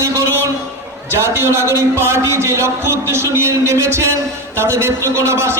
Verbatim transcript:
বলুন জাতীয় নাগরিক পার্টি যে লক্ষ্য উদ্দেশ্য নিয়ে নেমেছেন তাতে নেত্রকোনাবাসী